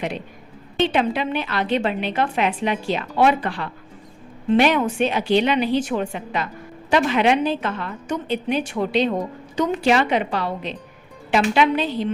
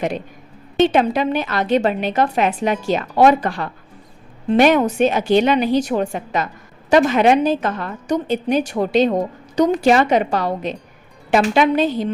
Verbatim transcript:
करे। टमटम ने आगे बढ़ने का फैसला किया और कहा, मैं उसे अकेला नहीं छोड़ सकता। तब हरन ने कहा, तुम इतने छोटे हो, तुम क्या कर पाओगे? टमटम ने हिम्मत